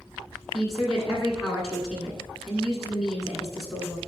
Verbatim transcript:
He exerted every power to attain it, and used the means at his disposal.